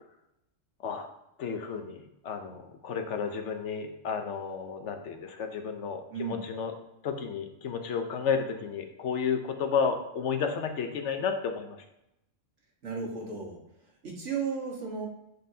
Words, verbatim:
あ、っていう風に、あの、これから自分に、あの、なんて言うんですか、自分の気持うん。ちの時に気持ちを考える時に、こういう言葉を思い出さなきゃいけないなって思いました。なるほど。一応その